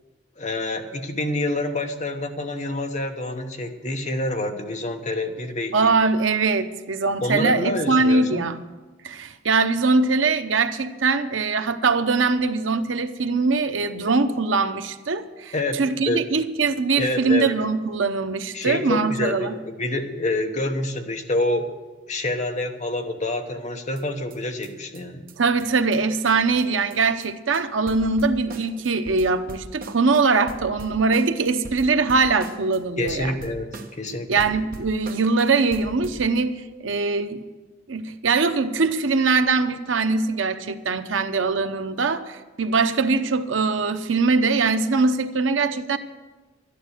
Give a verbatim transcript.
Ee, iki binli yılların başlarında falan Yılmaz Erdoğan'ın çektiği şeyler vardı. Vizontele bir ve iki. Aa, evet, Vizontele Onlara ne efsaneydi düşünüyorsun? ya. Ya Vizontele gerçekten e, hatta o dönemde Vizontele filmi e, drone kullanmıştı. Evet, Türkiye'de e, ilk kez bir evet, filmde evet. drone kullanılmıştı Şey çok manzaralı. güzeldi. Bili, e, görmüşsündür işte o şelale falan, bu dağ tırmanışları falan çok güzel çekmişti yani. Tabii tabii efsaneydi yani gerçekten alanında bir ilki e, yapmıştı. Konu olarak da on numaraydı ki esprileri hala kullanılıyor yani. Kesinlikle, evet, kesinlikle. Yani e, yıllara yayılmış hani e, ya yok yok, kült filmlerden bir tanesi gerçekten kendi alanında. Bir başka birçok e, filme de yani sinema sektörüne gerçekten